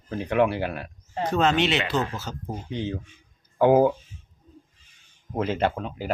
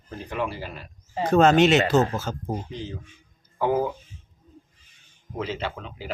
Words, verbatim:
คนนี้ก็ร้องให้กันล่ะคือว่ามีเลขทูปบ่ครับปู่มีอยู่เอาโอ้เลขดับคนเนาะเลข